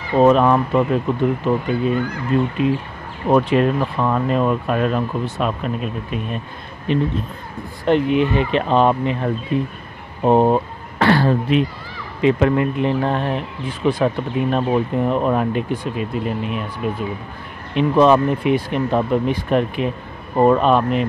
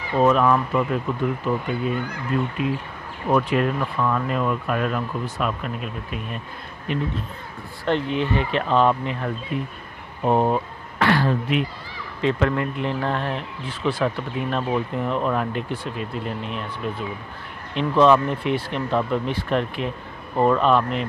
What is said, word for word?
और आम तौर पे कुदरती तौर पे ये ब्यूटी और चेहरे में खाने और काले रंग को भी साफ़ करने के लिए देती हैं। इनका ये है कि आपने हल्दी और हल्दी पेपरमिंट लेना है, जिसको सतपुदीना बोलते हैं, और अंडे की सफ़ेदी लेनी है हस्बे ज़रूर। इनको आपने फेस के मुताबिक मिक्स करके और आपने